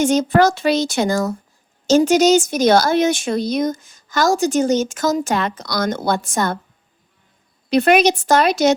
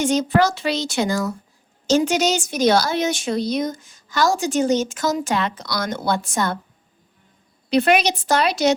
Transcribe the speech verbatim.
Easy Pro three channel. In today's video, I will show you how to delete contact on WhatsApp. Before I get started,